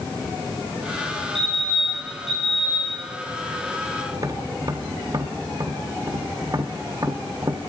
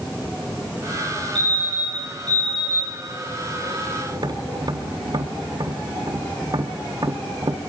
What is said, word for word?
(no speech)